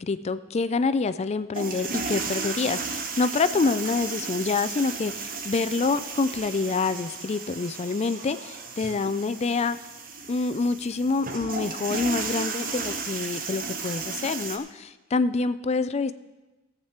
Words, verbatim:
escrito qué ganarías al emprender y qué perderías. No para tomar una decisión ya, sino que verlo con claridad, escrito visualmente, te da una idea mm, muchísimo mejor y más grande de lo que, de lo que puedes hacer, ¿no? También puedes revisar